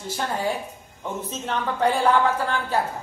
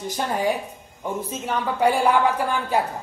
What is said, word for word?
Station है और उसी के नाम पर पहले इलाहाबाद का नाम क्या था?